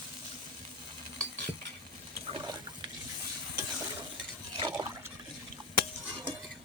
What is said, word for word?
(no speech)